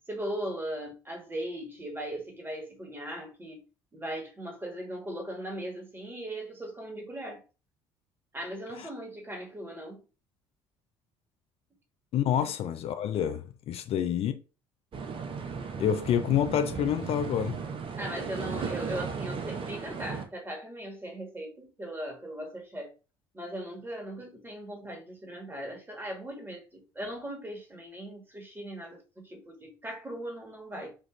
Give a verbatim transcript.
cebola, azeite, vai, eu sei que vai esse conhaque, vai, tipo, umas coisas que vão colocando na mesa, assim, e aí as pessoas comem de colher. Ah, mas eu não sou muito de carne crua, não. Nossa, mas olha, isso daí eu fiquei com vontade de experimentar agora. Ah, mas eu não, eu, eu assim, eu sempre tentar. Tentar também, eu sei a receita pela, pelo MasterChef. Mas eu nunca, nunca tenho vontade de experimentar. Eu acho que, ah, é muito de medo. Eu não como peixe também, nem sushi, nem nada do tipo. De ficar crua não, não vai.